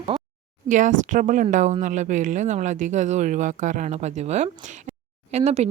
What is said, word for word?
Gas trouble ഉണ്ടാവും എന്നുള്ള പേരിൽ നമ്മൾ അധികം അത് ഒഴിവാക്കാറാണ് പതിവ്. എന്നാൽ പിന്നെ